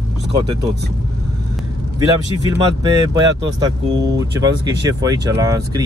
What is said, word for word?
scoate toți. Vi l-am și filmat pe băiatul ăsta cu ce v-am zis că e șeful aici la înscriere.